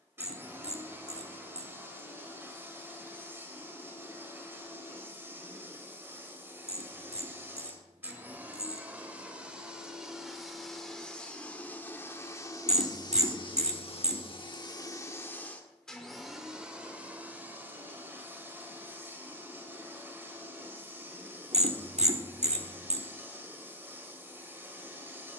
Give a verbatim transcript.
(no speech)